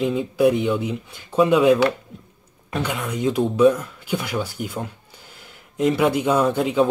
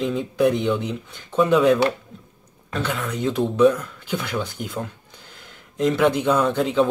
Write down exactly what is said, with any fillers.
primi periodi, quando avevo un canale YouTube che faceva schifo e in pratica caricavo